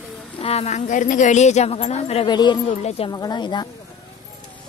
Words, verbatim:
ஆமாம், அங்கேருந்து வெளியே சமைக்கணும், அப்புறம் வெளியேருந்து உள்ளே சமைக்கணும். இதான்